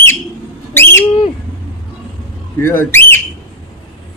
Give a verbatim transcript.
কি আছে?